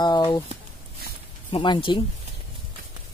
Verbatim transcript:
mau memancing.